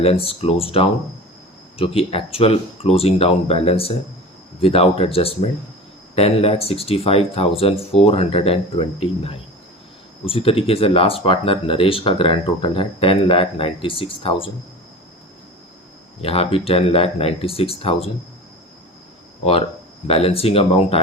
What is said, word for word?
Balance close down जो कि actual closing down balance है without adjustment ten lakh sixty five thousand four hundred and twenty nine. उसी तरीके से लास्ट पार्टनर नरेश का ग्रैंड टोटल है ten lakh ninety six thousand, यहाँ भी ten lakh ninety six thousand और बैलेंसिंग अमाउंट